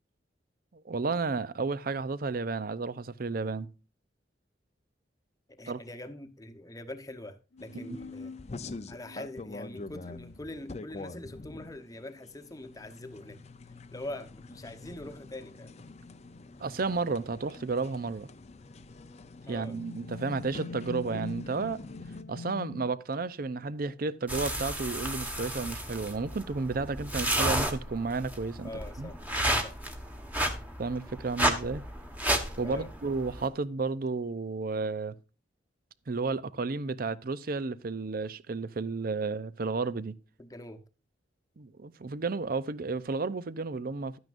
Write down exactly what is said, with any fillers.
والله انا اول حاجه حاططها اليابان، عايز اروح اسافر اليابان. تعرف. اليابان اليابان حلوه، لكن This is انا at حاسس the يعني من كتر من laundromat. كل كل Take الناس اللي one. شفتهم راحوا اليابان حسيتهم متعذبوا هناك، اللي هو مش عايزين يروحوا تاني، فاهم؟ اصل هي مره انت هتروح تجربها مره، يعني اه. انت فاهم هتعيش التجربه. يعني انت اصلا ما بقتنعش بان حد يحكي لي التجربه بتاعته ويقول لي مش كويسه ومش حلوه. ما ممكن تكون بتاعتك انت مش حلوه، ممكن تكون معانا كويسه، انت اه فاهم. صح صح. فاهم الفكره عامله ازاي. اه وبرضه حاطط برضه آه، اللي هو الاقاليم بتاعت روسيا اللي في ال... اللي في ال... في الغرب دي، في الجنوب. وفي الجنوب او في الج- في الغرب وفي الجنوب اللي هم